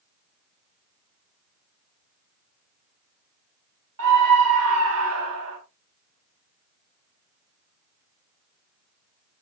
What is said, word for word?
(no speech)